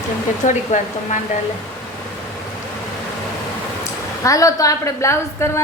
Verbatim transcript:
કેમ કે થોડીક વાર તો માંડ હાલે. હાલો તો આપણે બ્લાઉઝ કરવા